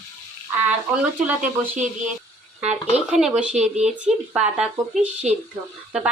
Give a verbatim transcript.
আর অন্য চুলাতে বসিয়ে দিয়ে আর এইখানে বসিয়ে দিয়েছি বাঁধাকপি সিদ্ধ। তো